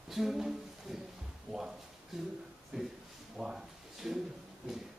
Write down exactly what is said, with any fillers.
two, three, one, two, three, one, two, three.